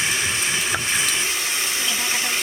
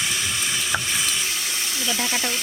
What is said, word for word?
ঢাকাটা